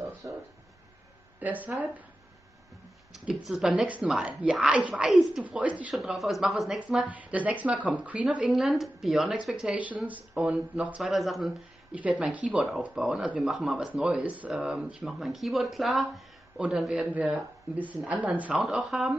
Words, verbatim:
ausschaut. Deshalb gibt es das beim nächsten Mal. Ja, ich weiß, du freust dich schon drauf, aber das machen wir das nächste Mal. Das nächste Mal kommt Queen of England, Beyond Expectations und noch zwei, drei Sachen. Ich werde mein Keyboard aufbauen, also wir machen mal was Neues. Ich mache mein Keyboard klar und dann werden wir ein bisschen anderen Sound auch haben.